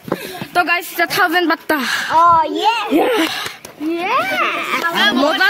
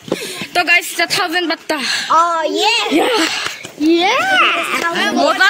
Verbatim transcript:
तो guys a thousand baht. Oh yeah. Yeah. Yeah.